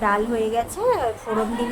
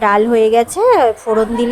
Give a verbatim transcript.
ডাল হয়ে গেছে, ফোড়ন দিলে